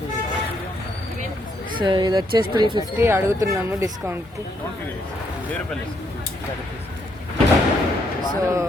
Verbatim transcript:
So ఇది వచ్చేసి three fifty అడుగుతున్నాము డిస్కౌంట్కి. సో